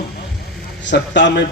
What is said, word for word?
सत्ता में